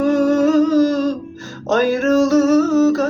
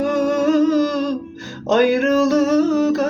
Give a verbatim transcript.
Ayrılık